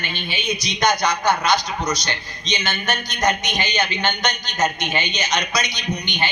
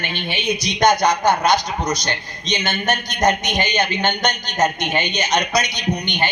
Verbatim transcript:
नहीं है, ये जीता जागता राष्ट्र पुरुष है। ये नंदन की धरती है, ये अभिनंदन की धरती है, ये अर्पण की भूमि है।